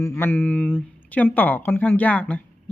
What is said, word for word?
มันเชื่อมต่อค่อนข้างยากนะ